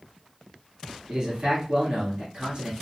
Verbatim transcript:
It is a fact well known that continental